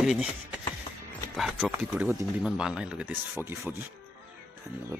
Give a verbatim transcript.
Ini, bah, drop pi kuda ko dim biman balai look at this foggy foggy, and